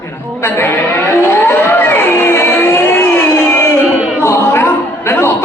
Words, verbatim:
แต่